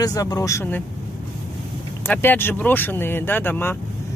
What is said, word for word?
Заброшены. Опять же брошенные, да, дома.